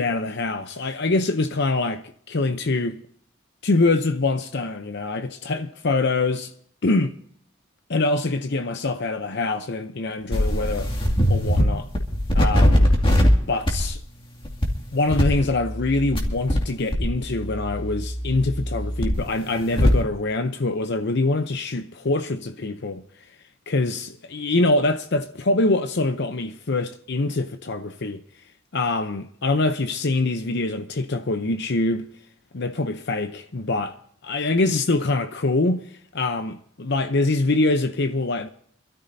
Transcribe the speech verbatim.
out of the house. I, I guess it was kind of like killing two two birds with one stone, you know. I get to take photos and I also get to get myself out of the house and, you know, enjoy the weather or whatnot. Um, but one of the things that I really wanted to get into when I was into photography, but I, I never got around to it, was I really wanted to shoot portraits of people. Because, you know, that's that's probably what sort of got me first into photography. Um, I don't know if you've seen these videos on TikTok or YouTube. They're probably fake, but I, I guess it's still kind of cool. Um, like, there's these videos of people, like,